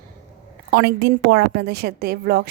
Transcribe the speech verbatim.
অনেক দিন পর আপনাদের সাথে ব্লগ